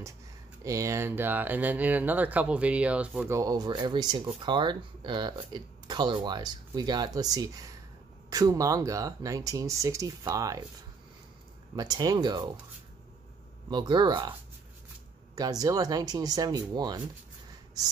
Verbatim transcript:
And uh, and then in another couple videos, we'll go over every single card, uh, it, color-wise. We got, let's see, Kumanga, nineteen sixty-five. Matango. Mogura. Godzilla, nineteen seventy-one.